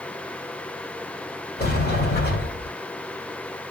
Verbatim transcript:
(no speech)